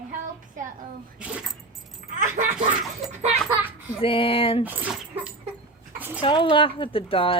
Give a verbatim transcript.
I hope so. Zan. Tell Allah with the dog.